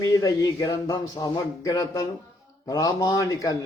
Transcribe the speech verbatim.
మీద ఈ గ్రంథం సమగ్రతను ప్రామాణిక